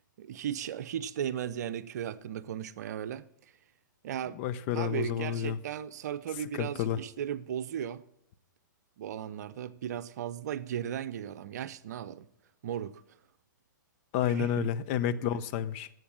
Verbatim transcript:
Hiç hiç değmez yani köy hakkında konuşmaya öyle. Ya Boş ver abi o abi zaman hocam. gerçekten Sarutobi birazcık Sıkıntılı. işleri bozuyor bu alanlarda. Biraz fazla geriden geliyor adam. Yaşlı ne yapalım? Moruk. Aynen öyle. Emekli olsaymış.